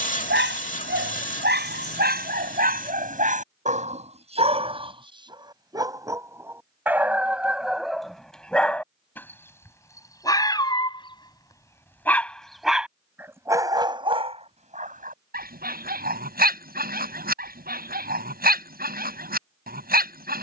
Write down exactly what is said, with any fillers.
(no speech)